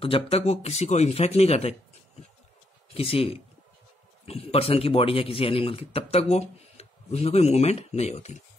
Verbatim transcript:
तो जब तक वो किसी को इन्फेक्ट नहीं करते, किसी पर्सन की बॉडी या किसी एनिमल की, तब तक वो उसमें कोई मूवमेंट नहीं होती।